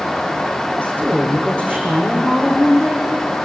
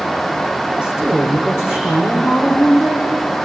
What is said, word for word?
Stil, moet ik het sneller houden?